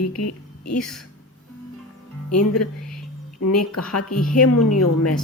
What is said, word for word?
कि इस इंद्र ने कहा कि हे मुनियों, मैं